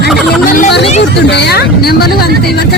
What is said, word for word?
నెంబర్లు గుర్తుంటాయా? నెంబర్లు అంతే